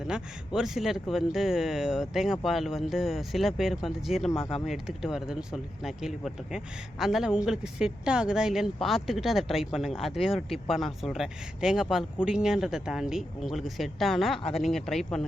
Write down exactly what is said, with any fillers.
ஒரு சிலருக்கு வந்து தேங்காய் பால் வந்து சில பேருக்கு வந்து ஜீரணமாகாமல் எடுத்துக்கிட்டு வருதுன்னு சொல்லி நான் கேள்விப்பட்டிருக்கேன். அதனால் உங்களுக்கு செட் ஆகுதா இல்லைன்னு பார்த்துக்கிட்டு அதை ட்ரை பண்ணுங்கள். அதுவே ஒரு டிப்பாக நான் சொல்கிறேன். தேங்காய் பால் குடிங்கன்றதை தாண்டி உங்களுக்கு செட் ஆனால் அதை நீங்கள் ட்ரை பண்ணுங்கள்.